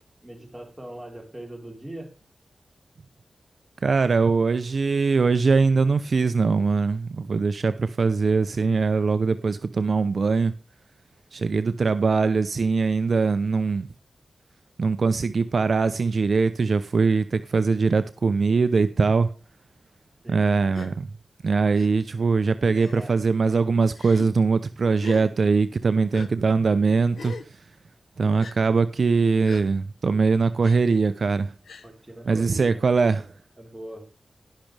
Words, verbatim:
Meditação lá, já fez a do dia? Cara, hoje, hoje ainda não fiz não, mano. Eu vou deixar pra fazer assim, é, logo depois que eu tomar um banho. Cheguei do trabalho assim, ainda não não consegui parar assim direito, já fui ter que fazer direto comida e tal. Sim. É, e aí, tipo, já peguei pra fazer mais algumas coisas de um outro projeto aí que também tenho que dar andamento. Então acaba que tô meio na correria, cara. Rotina Mas isso aí, corrida qual é? é boa.